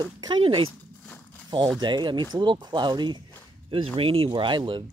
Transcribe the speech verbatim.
Kind of nice fall day. I mean, it's a little cloudy. It was rainy where I lived.